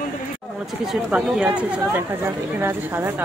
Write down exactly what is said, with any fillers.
মনে হচ্ছে কিছু বাকি আছে, চলো দেখা যাক। এখানে আছে সাদা